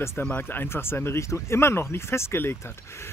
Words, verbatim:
dass der Markt einfach seine Richtung immer noch nicht festgelegt hat.